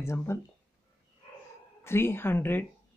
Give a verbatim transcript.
example three hundred